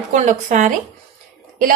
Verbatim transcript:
కలుపుకోండి ఒకసారి. ఇలా